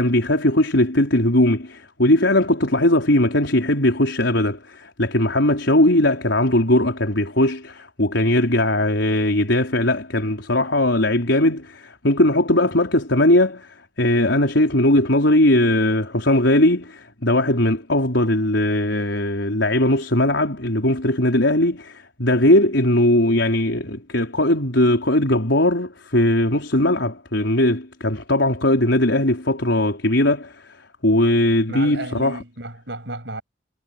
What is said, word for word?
كان بيخاف يخش للتلت الهجومي، ودي فعلا كنت تلاحظها فيه، ما كانش يحب يخش ابدا. لكن محمد شوقي لا، كان عنده الجرأة، كان بيخش وكان يرجع يدافع، لا كان بصراحة لعيب جامد. ممكن نحط بقى في مركز تمانية، انا شايف من وجهة نظري حسام غالي، ده واحد من افضل اللاعيبه نص ملعب اللي جم في تاريخ النادي الاهلي. ده غير انه يعني قائد قائد جبار في نص الملعب، كان طبعا قائد النادي الاهلي في فتره كبيره، ودي بصراحه مع, مع, مع